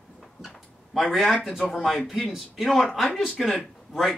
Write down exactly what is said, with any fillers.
my reactance over my impedance. You know what? I'm just going to write